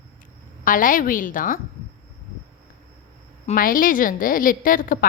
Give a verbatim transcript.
Alloy wheel தான். Mileage வந்து லிட்டருக்கு